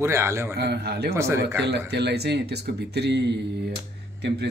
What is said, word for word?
पुरै हाल्यो भने हाल्यो त्यसलाई त्यसलाई चाहिँ त्यसको भित्री टेम्परेचर